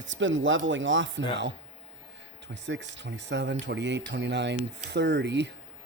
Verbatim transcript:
it's been leveling off now. Yeah. twenty-six, twenty-seven, twenty-eight, twenty-nine, thirty.